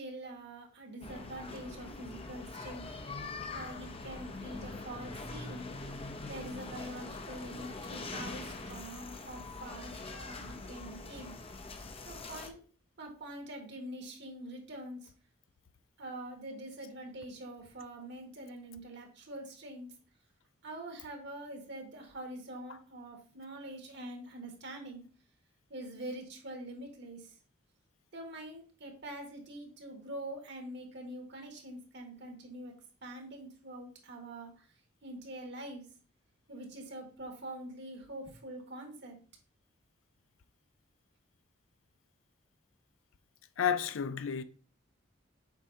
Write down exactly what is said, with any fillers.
Still, uh, a disadvantage of physical state, uh, it can create a false scene. There is a biological need to high strong or fast uh, can keep. So on a point of diminishing returns, uh, the disadvantage of uh, mental and intellectual strains, however, is that the horizon of knowledge and understanding is virtual limitless. The mind capacity to grow and make a new connections can continue expanding throughout our entire lives, which is a profoundly hopeful concept. Absolutely.